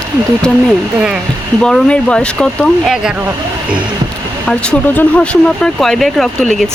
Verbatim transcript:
দুইটা মেয়ে? হ্যাঁ। বড় মেয়ের বয়স কত? এগারো। আর ছোটজন হওয়ার সময় আপনার কয় ব্যাগ রক্ত লেগেছে?